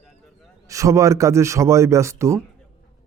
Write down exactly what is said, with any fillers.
সবার কাজে সবাই ব্যস্ত।